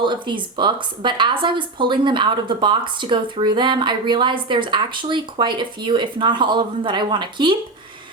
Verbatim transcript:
of these books, but as I was pulling them out of the box to go through them, I realized there's actually quite a few, if not all of them, that I want to keep.